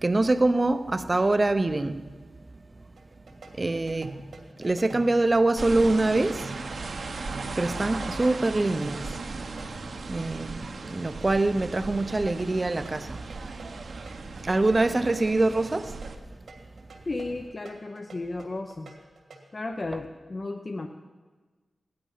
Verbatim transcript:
que no sé cómo hasta ahora viven. Eh, les he cambiado el agua solo una vez, pero están súper lindas, eh, lo cual me trajo mucha alegría a la casa. ¿Alguna vez has recibido rosas? Sí, claro que he recibido rosas. Claro que una última